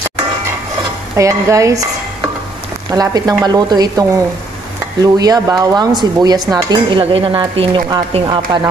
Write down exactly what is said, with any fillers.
Ayan guys, malapit nang maluto itong luya, bawang, sibuyas natin. Ilagay na natin yung ating uh, panahon.